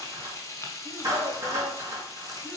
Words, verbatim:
(no speech)